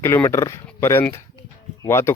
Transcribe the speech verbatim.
kilometre पर्यंत वाहतूक